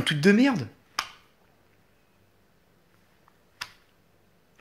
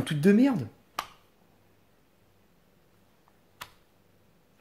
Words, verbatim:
Truc de merde.